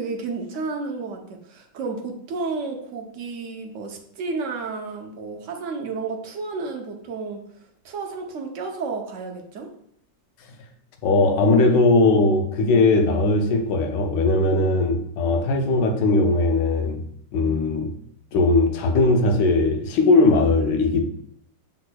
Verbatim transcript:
되게 괜찮은 것 같아요. 그럼 보통 거기 뭐 습지나 뭐 화산 이런 거 투어는 보통 투어 상품 껴서 가야겠죠? 어, 아무래도 그게 나으실 거예요. 왜냐면은 어, 타이숑 같은 경우에는 음, 좀 작은 사실 시골 마을이기